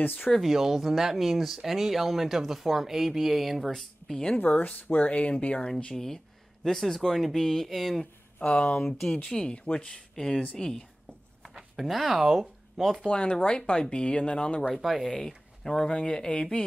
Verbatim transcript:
is trivial, then that means any element of the form A, B, A inverse, B inverse, where A and B are in G, this is going to be in um, D G, which is E. But now, multiply on the right by B and then on the right by A, and we're going to get A B.